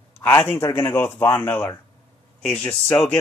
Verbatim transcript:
I think they're going to go with Von Miller. He's just so gifted.